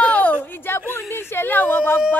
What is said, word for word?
Ìjẹ̀bú ní ṣe lẹ́wọ̀ bàbá.